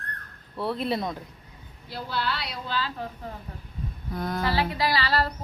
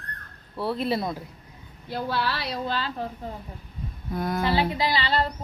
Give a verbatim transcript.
ಹೋಗಿಲ್ಲ ನೋಡ್ರಿ ಯವ್ವ ಯವ್ವ ಅಂತ ಬರ್ತಾವಂತ ಸಣ್ಣಕ್ಕಿದ್ದಾಗ ನಾನು